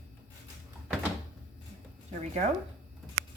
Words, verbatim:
There we go.